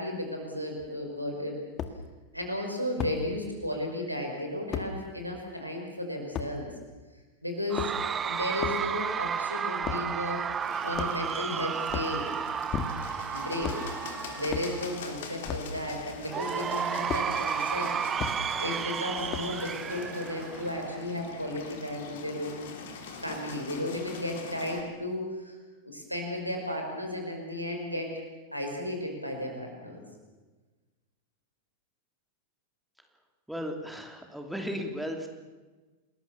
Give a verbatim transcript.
becomes a, a burden. And also reduced quality diet. They don't have enough time for themselves because there is no option between a you know, healthy healthy break. There is no concept of that. Because the concept is not much different for them to actually have quality time with their own family. They don't even get time to spend with their partners and in the end get isolated by their partners. Well, a very well